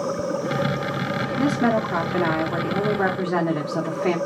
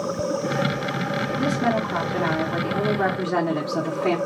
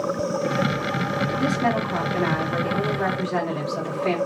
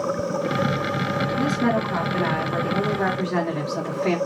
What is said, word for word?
Miss Meadowcroft and I are the only representatives of a family